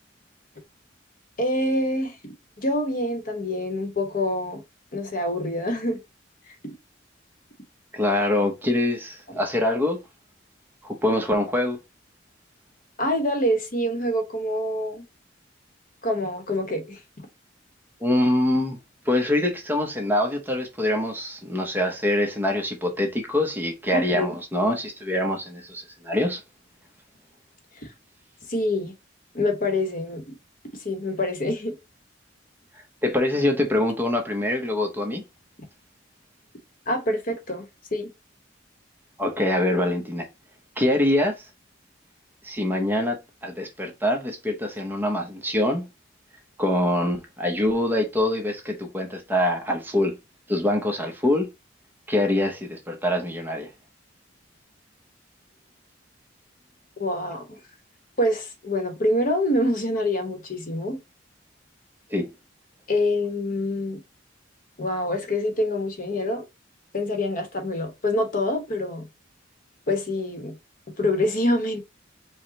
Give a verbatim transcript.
Eh, yo bien también, un poco, no sé, aburrida. Claro, ¿quieres hacer algo? Ju- ¿Podemos jugar un juego? Ay, dale, sí, un juego como, como, como que. Un, pues ahorita que estamos en audio, tal vez podríamos, no sé, hacer escenarios hipotéticos y qué Ujú. haríamos, ¿no? Si estuviéramos en esos escenarios. Sí, me parece, sí, me parece. ¿Te parece si yo te pregunto una primero y luego tú a mí? Ah, perfecto, sí. Ok, a ver, Valentina. ¿Qué harías si mañana al despertar despiertas en una mansión con ayuda y todo y ves que tu cuenta está al full, tus bancos al full? ¿Qué harías si despertaras millonaria? Wow. Pues bueno, primero me emocionaría muchísimo. Sí. Wow, es que si tengo mucho dinero, pensaría en gastármelo. Pues no todo, pero pues sí, progresivamente.